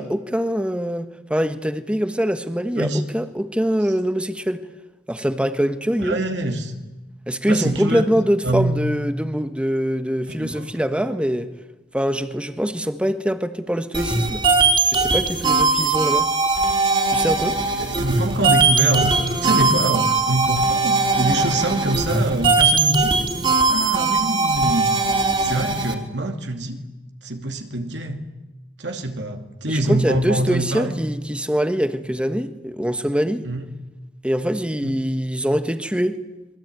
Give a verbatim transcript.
aucun. euh, Enfin, il- t'as des pays comme ça, la Somalie, il n'y a Oui. aucun, aucun euh, homosexuel. Alors ça me paraît quand même curieux. Ouais, je- Est-ce bah, qu'ils ont c'est curieux. complètement d'autres formes Euh, de, d'homo- de, de philosophie là-bas, mais enfin, je, je pense qu'ils n'ont pas été impactés par le stoïcisme. Je sais pas quelle philosophie ils ont là-bas. Tu sais un peu? Ils n'ont pas encore découvert. Tu sais, des fois, on n'y pense pas. Il y a des choses simples comme ça, euh, personne ne dit. Ah oui, c'est vrai que maintenant que tu le dis, c'est possible d'être gay. Tu vois, je sais pas. Tu sais, Je ils crois ont qu'il y pas a deux encore entendu stoïciens parler. qui, qui sont allés il y a quelques années en Somalie, Hmm. et en fait, ils, ils ont été tués.